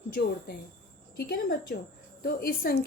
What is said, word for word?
जोड़ते हैं। ठीक है ना बच्चों, तो इस संख्या